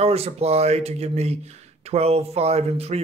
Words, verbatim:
power supply to give me twelve, five, and three